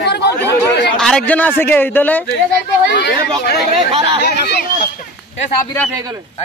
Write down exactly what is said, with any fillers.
আরেকজন আছে কে দলে